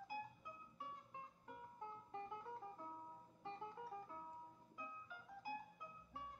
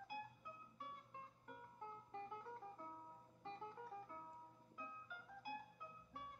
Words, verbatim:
(no speech)